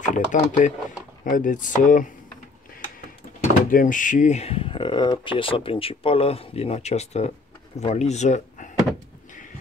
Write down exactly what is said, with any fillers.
filetante. Haideți să vedem și uh, piesa principală din această valiză.